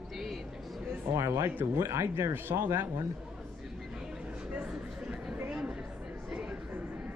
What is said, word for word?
Oh, I like the one. I never saw that one.